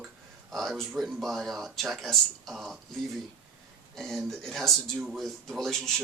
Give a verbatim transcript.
Uh, it was written by uh, Jack S. Uh, Levy, and it has to do with the relationship